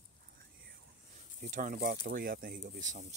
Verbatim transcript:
He turned about three. I think he gonna be something.